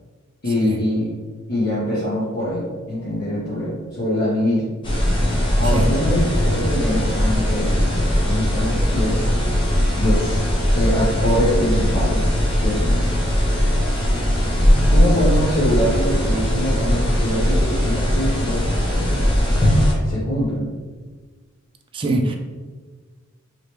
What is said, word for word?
Sí, y, y ya empezamos por ahí a entender el problema sobre el amiguismo. Ahora, sí, una discusión que tenemos ante, ante los, los eh, actores principales del ¿cómo podemos asegurar que los mecanismos que nosotros pusimos en se cumplan? Sí,